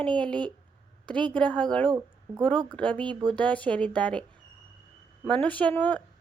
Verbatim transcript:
ಮನೆಯಲ್ಲಿ ತ್ರಿಗ್ರಹಗಳು ಗುರು, ರವಿ, ಬುಧ ಸೇರಿದ್ದಾರೆ. ಮನುಷ್ಯನು